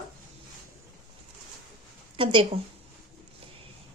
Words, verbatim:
अब देखो